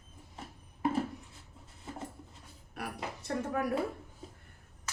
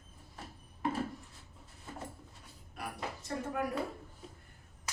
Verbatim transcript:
చింతపండు